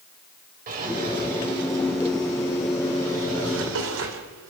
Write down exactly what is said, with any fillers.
(no speech)